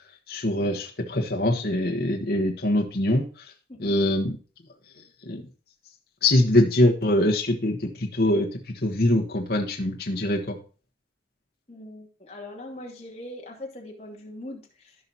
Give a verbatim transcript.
sur, euh, sur tes préférences et, et ton opinion. Euh, si je devais te dire, euh, est-ce que tu es, plutôt, euh, t'es plutôt ville ou campagne, tu, m- tu me dirais quoi? Hmm, Alors là, moi, je dirais, en fait, ça dépend du mood.